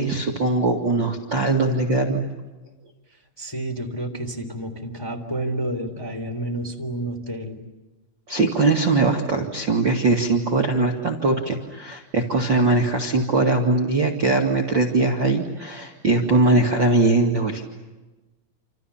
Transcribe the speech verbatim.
supongo, un hostal donde quedarme. Sí, yo creo que sí, como que en cada pueblo de- hay al menos un hotel. Sí, con eso me basta. Si un viaje de cinco horas no es tanto, porque es cosa de manejar cinco horas un día, quedarme tres días ahí y después manejar a Medellín de vuelta.